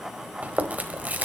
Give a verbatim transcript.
(no speech)